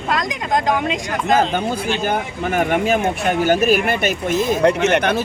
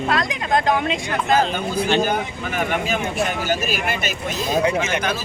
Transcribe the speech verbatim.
వాళ్ళదే కదా డామినేషన్ అంతా. మన రమ్య మోక్ష వీళ్ళందరూ ఎలిమినేట్ అయిపోయి తను